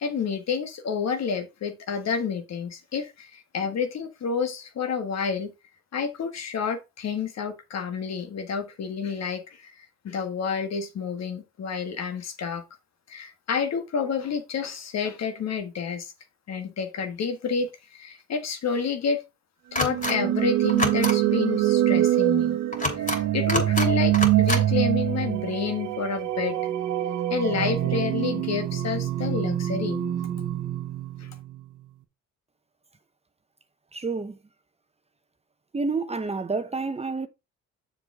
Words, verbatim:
And meetings overlap with other meetings. If everything froze for a while, I could sort things out calmly without feeling like the world is moving while I'm stuck. I do probably just sit at my desk and take a deep breath and slowly get thought everything that's been stressing me. It would feel like reclaiming my brain for a bit, and life rarely gives us the luxury. True. You know, another time I would